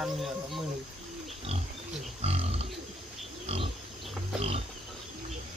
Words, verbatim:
ăn nữa nó mừng